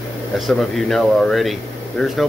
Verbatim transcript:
As some of you know already, there's no